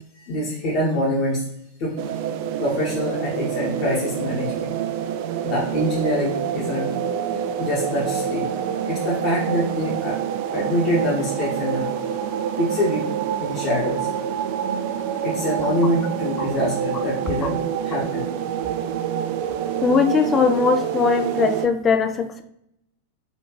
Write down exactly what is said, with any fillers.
These hidden monuments to professional ethics and crisis management. The engineering isn't just that sleep. It's the fact that they uh, admitted the mistakes and uh, fixed it in shadows. It's a monument to disaster that didn't happen. Which is almost more impressive than a success.